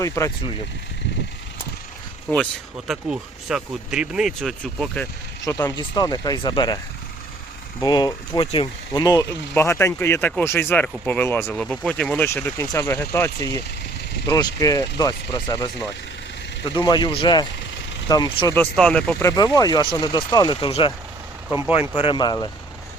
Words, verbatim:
і працюю. Ось, отаку всяку дрібницю, оцю, поки що там дістане, хай забере. Бо потім воно багатенько є такого, що й зверху повилазило, бо потім воно ще до кінця вегетації трошки дасть про себе знати. То думаю, вже там що достане поприбиваю, а що не достане, то вже комбайн перемеле.